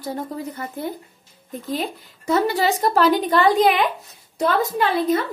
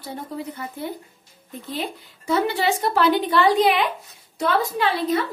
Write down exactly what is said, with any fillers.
चनों को भी दिखाते हैं। देखिए, तो हमने जो है इसका पानी निकाल दिया है, तो अब इसमें डालेंगे हम